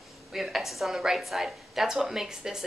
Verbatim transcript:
We have X's on the right side. That's what makes this